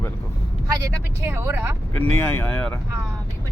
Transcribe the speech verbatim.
ਬਿਲਕੁਲ ਹਜੇ ਤਾਂ ਪਿੱਛੇ ਹੋਰ ਆ ਕਿੰਨੀਆਂ ਹੀ ਆ ਯਾਰ ਹਾਂ